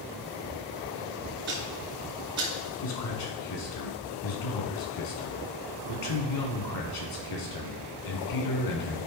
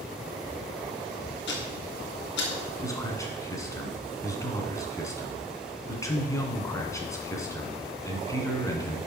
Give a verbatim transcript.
His grandchild kissed him, his daughters kissed him. The two young grandchildren kissed him, and Peter and